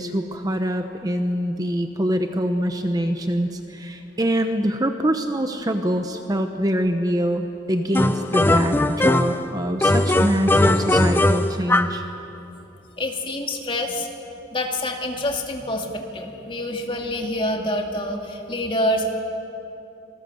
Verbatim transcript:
who caught up in the political machinations, and her personal struggles felt very real against the backdrop of such massive societal change. A scene stress, that's an interesting perspective. We usually hear that the leaders